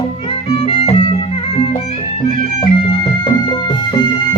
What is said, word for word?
(no speech)